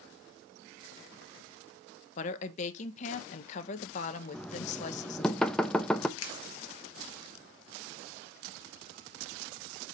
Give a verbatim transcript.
Butter a baking pan and cover the bottom with thin slices of